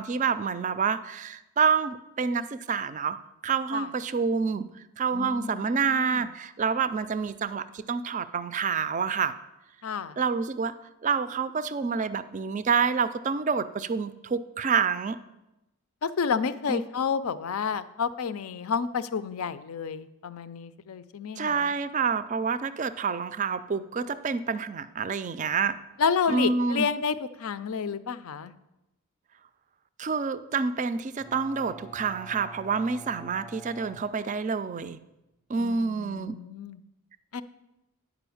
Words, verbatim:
ที่แบบเหมือนแบบว่าต้องเป็นนักศึกษาเนาะเข้าห้องประค่ะชุมเข้าอืห้องสัมมนามแล้วแบบมันจะมีจังหวะที่ต้องถอดรองเท้าอะค่ะค่ะเรารู้สึกว่าเราเข้าประชุมอะไรแบบนี้ไม่ได้เราก็ต้องโดดประชุมทุกครั้งก็คือเราไม่เคอืมยเข้าแบบว่าเข้าไปในห้องประชุมใหญ่เลยประมาณนี้เลยใช่ไหมใช่คะค่ะเพราะว่าถ้าเกิดถอดรองเท้าปุ๊บก็จะเป็นปัญหาอะไรอย่างเงี้ยแล้วเราอืหลีกม เลี่ยงได้ทุกครั้งเลยหรือเปล่าคะคือจำเป็นที่จะต้องโดดทุกครั้งค่ะเพราะว่าไม่สามารถที่จะเดินเข้าไปได้เลยอือืมมอะ